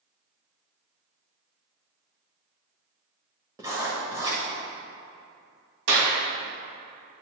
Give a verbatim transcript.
(no speech)